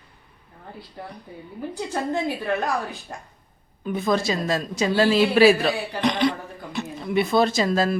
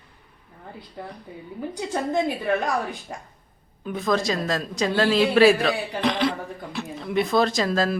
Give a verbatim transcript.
ಯಾರಿಷ್ಟ ಅಂತ ಹೇಳಿ, ಮುಂಚೆ ಚಂದನ್ ಇದ್ರಲ್ಲ ಅವರಿಷ್ಟ. ಬಿಫೋರ್ ಚಂದನ್ ಚಂದನ್ ಇಬ್ರು ಇದ್ರು, ಬಿಫೋರ್ ಚಂದನ್